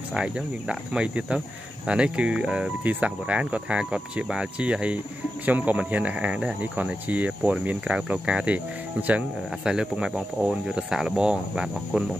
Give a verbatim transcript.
xài giống những đại mây tiết tới là đây cứ vị trí sạc bờ rán có tha có chia ba chia hay trong còn mình hiện à đây này còn là chia bồ miền cào plau cá thì chẳng xài lơ bông mai bong ôn vô ta xả là bong bạn học côn bong